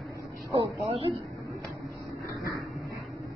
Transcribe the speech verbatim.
Oh, was it?